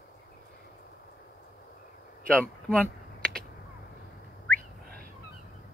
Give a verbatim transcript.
Jump, come on.